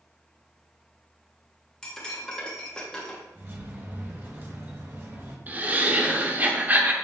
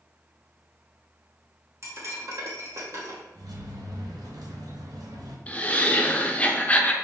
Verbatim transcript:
(no speech)